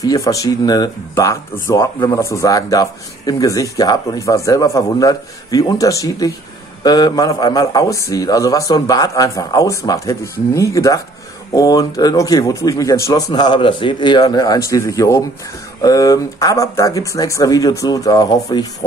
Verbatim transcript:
vier verschiedene Bartsorten, wenn man das so sagen darf, im Gesicht gehabt. Und ich war selber verwundert, wie unterschiedlich äh, man auf einmal aussieht. Also was so ein Bart einfach ausmacht, hätte ich nie gedacht. Und äh, okay, wozu ich mich entschlossen habe, das seht ihr ja, ne, einschließlich hier oben. Ähm, aber da gibt es ein extra Video zu, da hoffe ich,